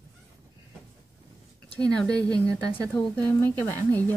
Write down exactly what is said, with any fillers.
Khi nào đi thì người ta sẽ thu cái mấy cái bảng này vô.